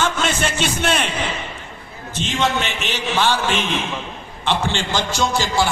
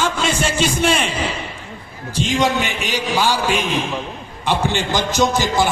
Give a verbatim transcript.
आप में से किसने जीवन में एक बार भी अपने बच्चों के पढ़ाई